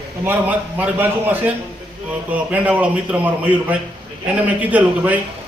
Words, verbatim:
મારા મારી બાજુમાં છે તો પેંડાવાળા મિત્ર મારો મયુરભાઈ, એને મેં કીધેલું કે ભાઈ